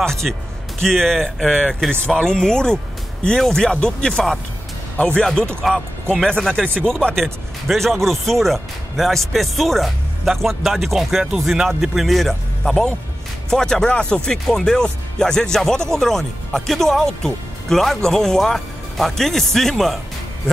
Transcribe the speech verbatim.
parte que é, é que eles falam um muro e o viaduto de fato. O viaduto a, começa naquele segundo batente. Vejam a grossura, né, a espessura da quantidade de concreto usinado de primeira, tá bom? Forte abraço, fique com Deus e a gente já volta com o drone. Aqui do alto, claro, nós vamos voar aqui de cima.